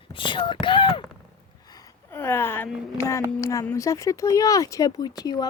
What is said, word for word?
Siurka! Um, um, um, zawsze to ja cię budziłam.